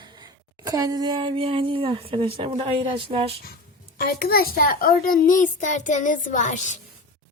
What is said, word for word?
Kayda değer bir yer değil arkadaşlar. Burada ayıraçlar. Arkadaşlar orada ne isterseniz var.